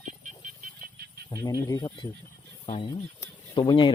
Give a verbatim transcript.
คอมเมนต์ดีครับถือไปตัวใหญ่